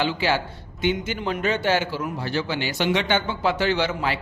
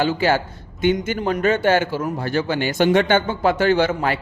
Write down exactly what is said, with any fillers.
तालुक्यात तीन तीन मंडळ तयार करून भाजपने संघटनात्मक पातळीवर मायक्रो